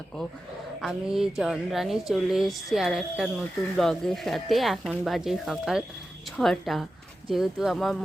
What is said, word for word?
থাকো। আমি চন্দ্রানী চলে এসেছি আর একটা নতুন ব্লগের সাথে। এখন বাজে সকাল ছটা। যেহেতু আমার